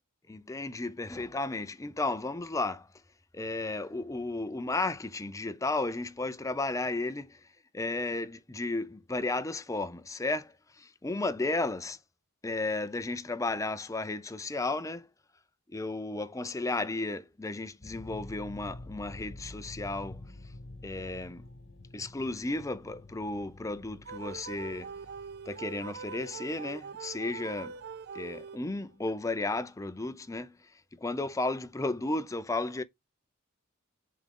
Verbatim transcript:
Entendi perfeitamente. Então, vamos lá. É, o, o- o marketing digital, a gente pode trabalhar ele é, de, de variadas formas, certo? Uma delas é da gente trabalhar a sua rede social, né? Eu aconselharia da gente desenvolver uma, uma rede social exclusiva para o pro produto que você está querendo oferecer, né? Seja é, um ou variados produtos, né? E quando eu falo de produtos, eu falo de